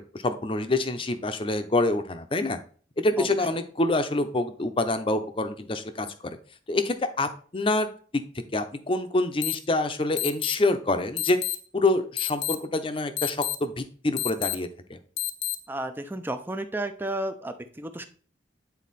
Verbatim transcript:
সম্পূর্ণ রিলেশনশিপ আসলে গড়ে ওঠে না, তাই না? এটার পেছনে অবশ্যই। অনেকগুলো আসলে উপ উপাদান বা উপকরণ কিন্তু আসলে কাজ করে। তো এক্ষেত্রে আপনার দিক থেকে আপনি কোন, কোন জিনিসটা আসলে এনশিওর করেন যে পুরো সম্পর্কটা যেন একটা শক্ত ভিত্তির উপরে দাঁড়িয়ে থাকে? আ দেখুন যখন এটা একটা আ ব্যক্তিগত